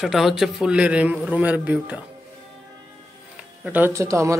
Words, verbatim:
এটা হচ্ছে ফুললি রুমের ভিউটা। এটা হচ্ছে তো আমার